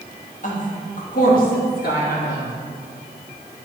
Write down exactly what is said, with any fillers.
Of course it's Sky Island.